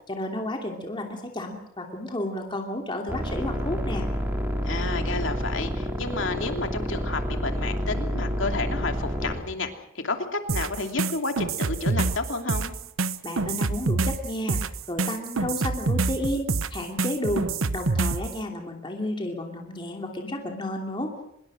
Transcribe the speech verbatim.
cho nên nó quá trình chữa lành nó sẽ chậm và cũng thường là cần hỗ trợ từ bác sĩ hoặc thuốc nè. À, ra là vậy. Nhưng mà nếu mà trong trường hợp bị bệnh mãn tính mà cơ thể nó hồi phục chậm đi nè, thì có cái cách nào có thể giúp cái quá trình tự chữa lành tốt hơn không? Bạn nên ăn uống đủ chất nha, rồi tăng rau xanh và protein, hạn chế đường, đồng thời á nha là mình phải duy trì vận động nhẹ và kiểm soát bệnh nền nữa.